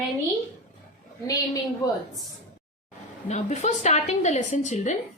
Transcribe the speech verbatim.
many naming words. Now before starting the lesson, children,